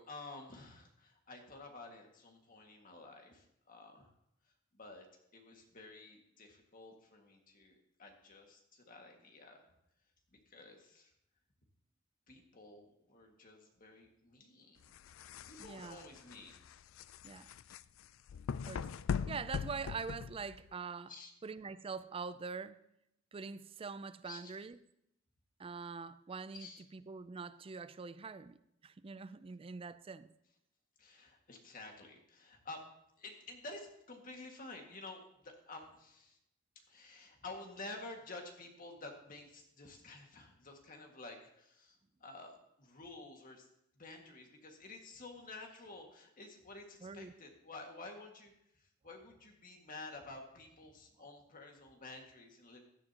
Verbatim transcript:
Um, I thought about it at some point in my life, uh, but it was very difficult for me to adjust to that idea because people were just very mean. People were Yeah, always mean. yeah. Okay. Yeah, that's why I was like uh, putting myself out there, putting so much boundaries, uh, wanting to people not to actually hire me, you know, in, in that sense. Exactly. Um, it, it that is completely fine. You know, the, um, I will never judge people that makes just kind of those kind of like uh, rules or s- boundaries because it is so natural. It's what it's Sorry. expected. Why why won't you? Why would you be mad about people's own personal boundaries and